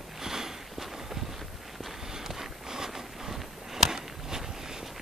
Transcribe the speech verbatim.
(no speech)